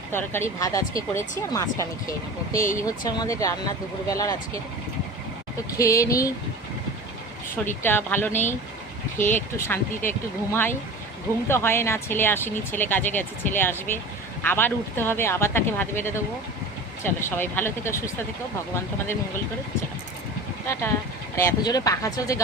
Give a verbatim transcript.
তরকারি ভাত আজকে করেছি, আর মাছটা আমি খেয়ে নেবো। তো এই হচ্ছে আমাদের রান্না দুপুরবেলার আজকে। তো খেয়ে নিই, শরীরটা ভালো নেই, খেয়ে একটু শান্তিতে একটু ঘুমাই। ঘুম তো হয় না, ছেলে আসেনি, ছেলে কাজে গেছে, ছেলে আসবে, আবার উঠতে হবে, আবার তাকে ভাত বেড়ে দেবো। চলো সবাই ভালো থেকো, সুস্থ থেকো, ভগবান তোমাদের মঙ্গল করে। চলো টাটা। আর এত জোরে পাখা চলছে।